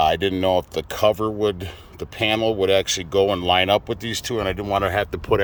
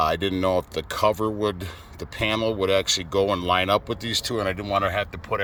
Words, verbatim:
I didn't know if the cover would, the panel would actually go and line up with these two, and I didn't want to have to put